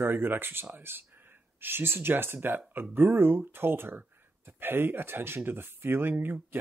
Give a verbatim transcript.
very good exercise. She suggested that a guru told her to pay attention to the feeling you get